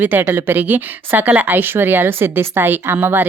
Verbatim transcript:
తెలివితేటలు పెరిగి సకల ఐశ్వర్యాలు సిద్ధిస్తాయి. అమ్మవారి